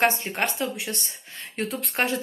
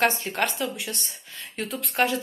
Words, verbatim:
указ лекарства, сейчас YouTube скажет,